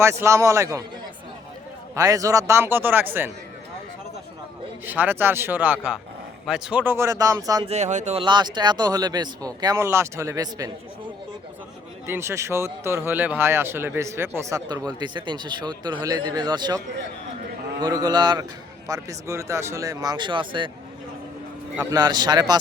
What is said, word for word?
ভাই আসসালামু আলাইকুম। ভাই জোড়ার দাম কত রাখছেন? সাড়ে চারশো রাখা। ভাই ছোট করে দাম চান যে হয়তো লাস্ট এত হলে বেচবো, কেমন লাস্ট হলে বেচবেন? তিনশো সত্তর হলে ভাই আসলে বেচবে, পঁচাত্তর বলতেছে, তিনশো সত্তর হলে দিবে দর্শক। গরুগুলার পার পিস গরুতে আসলে মাংস আছে আপনার সাড়ে পাঁচ